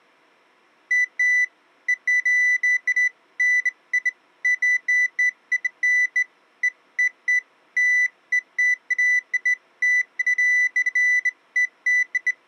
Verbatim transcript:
(no speech)